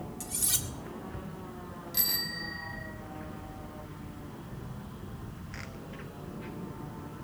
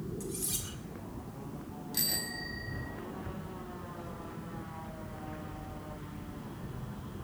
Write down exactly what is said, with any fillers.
(no speech)